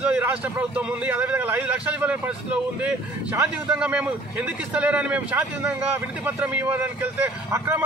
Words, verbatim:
ఈ రాష్ట్ర ప్రభుత్వం ఉంది. అదేవిధంగా ఐదు లక్షలు ఇవ్వలేని పరిస్థితిలో ఉంది. శాంతియుతంగా మేము ఎందుకు ఇస్తలేరని మేము శాంతియుతంగా వినతి పత్రం ఇవ్వడానికి వెళ్తే అక్రమ